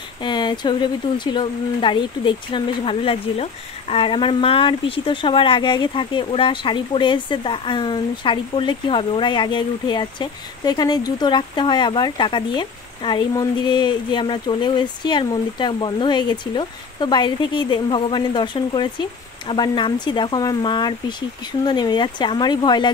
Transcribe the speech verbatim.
ছবি টবি তুলছিল, দাঁড়িয়ে একটু দেখছিলাম, বেশ ভালো লাগছিলো। আর আমার মা আর পিসি তো সবার আগে আগে থাকে, ওরা শাড়ি পরে এসছে, শাড়ি পরলে কি হবে, ওরাই আগে আগে উঠে যাচ্ছে। তো এখানে জুতো রাখতে হয় আবার টাকা দিয়ে। আর এই মন্দিরে যে আমরা চলেও এসেছি, আর মন্দিরটা বন্ধ হয়ে গেছিলো, তো বাইরে থেকেই ভগবানের দর্শন করেছি। আবার নামছি, দেখো আমার মা আর পিসি কি সুন্দর নেমে যাচ্ছে, আমারই ভয় লাগে।